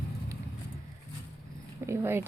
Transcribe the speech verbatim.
ఈ వైట్